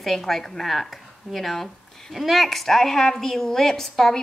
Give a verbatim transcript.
think like MAC, you know. And next, I have the Lips Bobbi